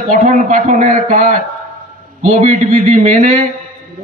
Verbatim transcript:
পঠন পাঠনের কাজ কোভিড বিধি মেনে